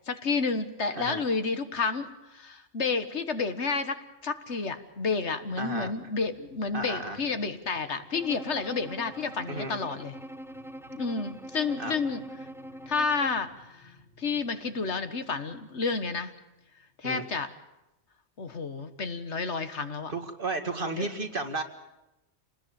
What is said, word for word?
สักที่หนึ่งแต่อ่าฮะแล้วอยู่ดีๆทุกครั้งเบรกพี่จะเบรกไม่ได้สักสักทีอ่ะเบรกอ่ะเหมืออ่าฮะนเหมือนเบรกเหมือนเบรกอ่าอ่าอ่าพี่จะเบรกแตกอ่ะพี่เหยียบเท่าไหร่ก็เบรกไม่ได้พี่จะฝันอย่างนี้ยอืมตลอดเลยอืมซึ่งซึ่งอ้าวถ้าพี่มาคิดดูแล้วเนี่ยพี่ฝันเรื่องเนี้ยนะแทอืมบจะโอ้โหเป็นร้อยร้อยครั้งแล้วอ่ะทุกไม่ทุกครั้งที่พี่จำได้